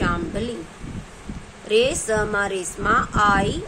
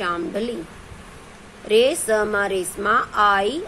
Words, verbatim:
Example. रेशम रेशमा आई